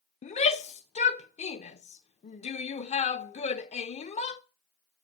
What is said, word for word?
Mister Penis, do you have good aim?